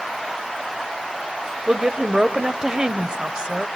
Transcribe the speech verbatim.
We'll give him rope enough to hang himself, sir.